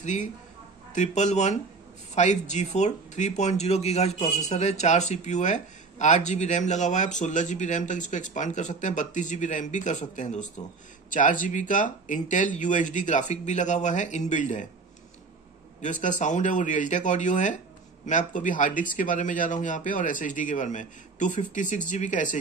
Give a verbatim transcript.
Three triple one five G four three point zero gigahertz processor है, चार CPU है, आठ जीबी रैम लगा हुआ है। आप सोलह जीबी रैम तक इसको एक्सपांड कर सकते हैं, बत्तीस जीबी रैम भी कर सकते हैं दोस्तों। चार जीबी का इंटेल यूएचडी ग्राफिक भी लगा हुआ है, इनबिल्ड है। जो इसका साउंड है वो रियलटेक ऑडियो है। मैं आपको अभी हार्ड डिस्क के बारे में जा रहा हूँ यहाँ पे और एसएसडी के बारे में। टू फिफ्टी सिक्स जीबी का एसएसडी